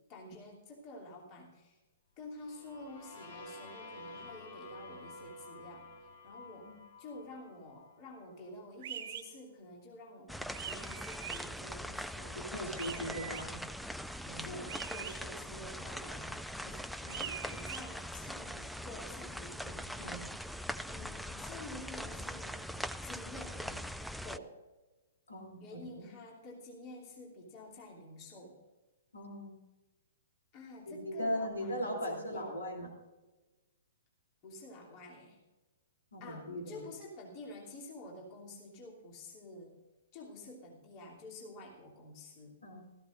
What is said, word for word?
感觉这个老板跟他说了我喜欢的时候，可能他也给到我一些资料，然后我就让我让我给了我一些知识，可能就让我。原因他的经验是比较在零售。哦。啊，这个你的你的老板是老外吗？不是老外。啊，就不是本地人。其实我的公司就不是就不是本地啊，就是外国公司。嗯。